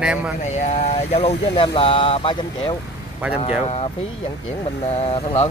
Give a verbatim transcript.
Em cái này giao lưu với anh em là ba trăm triệu. ba trăm triệu. À, phí vận chuyển mình thương lượng.